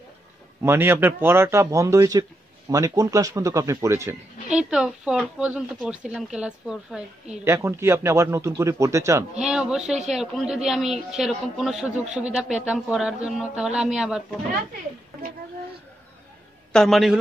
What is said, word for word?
মানে আপনার পড়াটা বন্ধ হয়েছে, মানে কোন ক্লাস পর্যন্ত আপনি পড়েছেন? এই তো চার পর্যন্ত পড়ছিলাম, ক্লাস চার পাঁচ। এখন কি আপনি আবার নতুন করে পড়তে চান? হ্যাঁ অবশ্যই, সেরকম যদি আমি সেরকম কোনো সুযোগ সুবিধা পেতাম পড়ার জন্য তাহলে আমি আবার পড়তাম। তার মানে